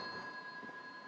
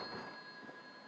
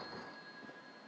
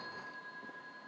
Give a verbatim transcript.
(no speech)